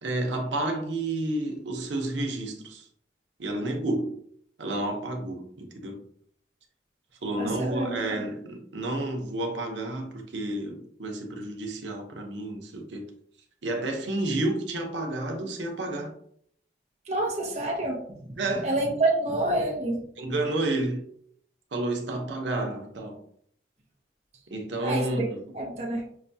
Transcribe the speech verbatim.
É, apague os seus registros. E ela negou. Ela não apagou, entendeu? Falou, Tá não vou, certo. é, não vou apagar porque vai ser prejudicial para mim, não sei o quê. E até fingiu que tinha apagado sem apagar. Nossa, sério? É, Ela enganou ele. enganou ele. Falou, está apagado e tal. Ah, isso é Então, bem certa, né?